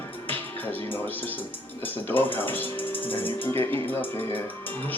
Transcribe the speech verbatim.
Because, you know, it's just a, it's a doghouse. And you can get eaten up in here. Mm-hmm.